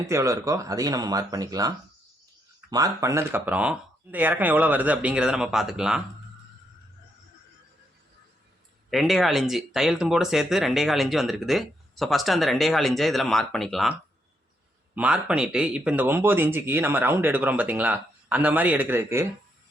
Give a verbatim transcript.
Length எவ்வளோ இருக்கோ அதையும் நம்ம மார்க் பண்ணிக்கலாம். மார்க் பண்ணதுக்கப்புறம் இந்த இறக்கம் எவ்வளோ வருது அப்படிங்கிறத நம்ம பார்த்துக்கலாம். ரெண்டே கால் இன்ச்சு தையல் தும்போடு சேர்த்து ரெண்டே கால் இன்ச்சு வந்திருக்குது. ஸோ ஃபஸ்ட்டு அந்த ரெண்டே கால் இன்ச்சை இதில் மார்க் பண்ணிக்கலாம். மார்க் பண்ணிவிட்டு இப்போ இந்த ஒம்பது இன்ச்சுக்கு நம்ம ரவுண்ட் எடுக்கிறோம் பார்த்தீங்களா, அந்த மாதிரி எடுக்கிறதுக்கு